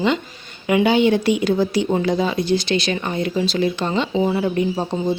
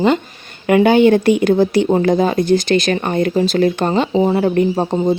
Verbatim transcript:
ரெண்டாயிரத்தி இருபத்தி ஒன்றில் தான் ரிஜிஸ்ட்ரேஷன் ஆயிருக்குன்னு சொல்லியிருக்காங்க. ஓனர் அப்படின்னு பார்க்கும்போது